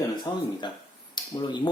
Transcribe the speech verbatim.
되는 상황입니다. 물론 이모